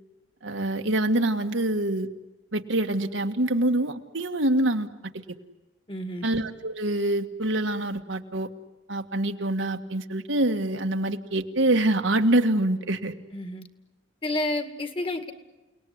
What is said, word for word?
அ இத வந்து நான் வந்து வெற்றி அடைஞ்சுட்டேன் அப்படிங்கும்போது, அப்பயும் வந்து நான் பாட்டு கேட்பேன். ம்ஹ்ம். நல்ல வந்து ஒரு துள்ளலான ஒரு பாட்டோ, அ பண்ணிட்டோம்டா அப்படின்னு சொல்லிட்டு அந்த மாரி கேட்டு ஆடுனதும் உண்டு. ம்ஹ்ம். சில இசைகள்